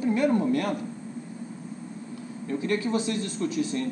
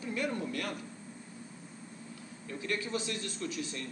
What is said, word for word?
No primeiro momento, eu queria que vocês discutissem